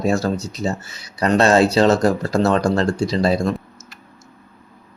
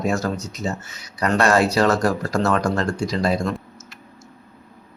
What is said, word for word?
അറിയാൻ ശ്രമിച്ചിട്ടില്ല. കണ്ട കാഴ്ചകളൊക്കെ പെട്ടെന്ന് പെട്ടെന്ന് എടുത്തിട്ടുണ്ടായിരുന്നു.